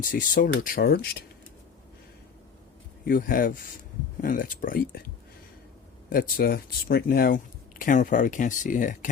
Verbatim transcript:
see solar charged. You have, oh, that's bright. That's uh, it's right now. Camera probably can't see it.